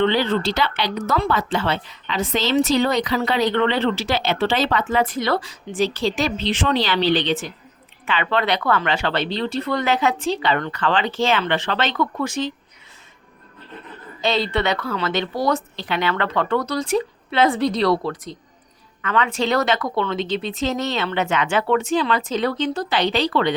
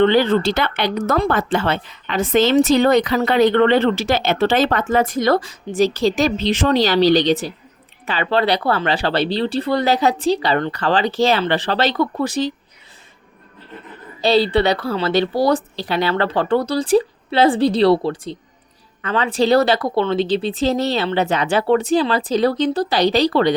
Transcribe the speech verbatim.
রোলের রুটিটা একদম পাতলা হয়। আর সেম ছিল এখানকার এগ রোলের রুটিটা এতটাই পাতলা ছিল যে খেতে ভীষণ ইয়ামি লেগেছে। তারপর দেখো আমরা সবাই বিউটিফুল দেখাচ্ছি, কারণ খাবার খেয়ে আমরা সবাই খুব খুশি। এই তো দেখো আমাদের পোস্ট, এখানে আমরা ফটোও তুলছি প্লাস ভিডিওও করছি। আমার ছেলেও দেখো কোনো দিকে পিছিয়ে নেই, আমরা যা যা করছি আমার ছেলেও কিন্তু তাই তাই করে